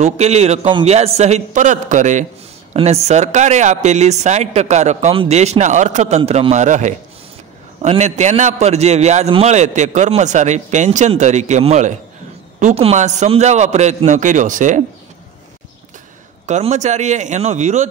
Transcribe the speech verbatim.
રોકેલી રકમ વ્યાજ સહિત પરત કરે અને સરકારે આપેલી સાઠ ટકા રકમ દેશના અર્થતંત્રમાં રહે અને તેના પર જે વ્યાજ મળે તે કર્મચારી પેન્શન તરીકે મળે. ટૂંકમાં સમજાવવા પ્રયત્ન કર્યો છે. કર્મચારીએ એનો વિરોધ